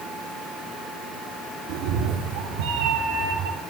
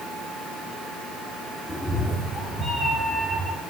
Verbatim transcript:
(no speech)